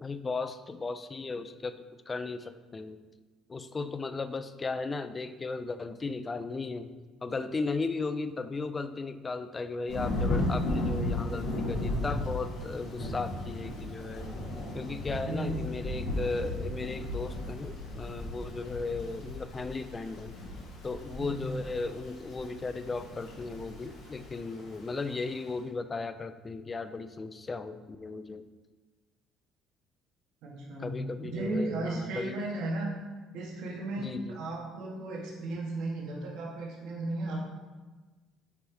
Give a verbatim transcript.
भाई बॉस तो बॉस ही है, उसका तो कुछ कर नहीं सकते हैं। उसको तो मतलब बस क्या है ना, देख के बस गलती निकालनी है। और गलती नहीं भी होगी तब भी वो गलती निकालता है कि भाई आप जब आपने जो है यहाँ गलती करी, तब बहुत अ, गुस्सा आती है कि जो है। क्योंकि क्या है ना कि मेरे एक अ, मेरे एक दोस्त हैं, अ, वो जो है मतलब फैमिली फ्रेंड है। तो वो जो है उन वो बेचारे जॉब करते हैं वो भी, लेकिन मतलब यही वो भी बताया करते हैं कि यार बड़ी समस्या होती है मुझे कभी कभी जो है। नहीं, इस हाँ फील्ड कभी। में है ना, इस फील्ड में जी जी। आपको एक्सपीरियंस नहीं है। जब तक आपको एक्सपीरियंस नहीं है, आप